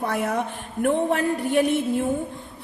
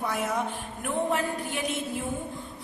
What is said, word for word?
fire. No one really knew